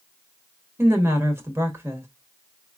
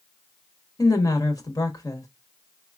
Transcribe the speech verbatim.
In the matter of the breakfast,